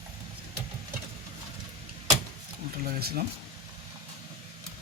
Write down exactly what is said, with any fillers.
মোটা লাগাইছিলাম।